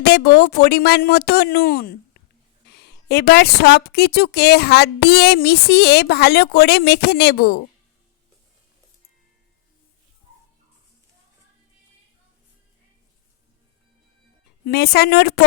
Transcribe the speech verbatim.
দেব পরিমাণ মতো নুন। এবার সব কিছুকে হাত দিয়ে মিশিয়ে ভালো করে মেখে নেব। মেশানোর